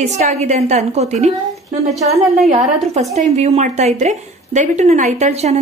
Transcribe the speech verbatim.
ಇಷ್ಟ ಆಗಿದೆ ಅಂತ ಅನ್ಕೋತೀನಿ. ನನ್ನ ಚಾನೆಲ್ ನ ಯಾರಾದ್ರೂ ಫಸ್ಟ್ ಟೈಮ್ ವ್ಯೂ ಮಾಡ್ತಾ ಇದ್ರೆ ದಯವಿಟ್ಟು ನನ್ನ ಐತಾಳ್ ಚಾನೆಲ್